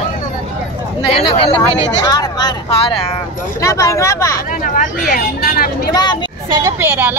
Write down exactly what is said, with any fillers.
என்ன என்ன மீன் இது? பாறை. பாறை. நான் பாருங்கப்பா. அதான் நான் வரலையே. முன்னா நாள் மீன் செகப்பேரால